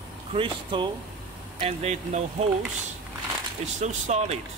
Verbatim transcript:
crystal and there's no holes. It's so solid.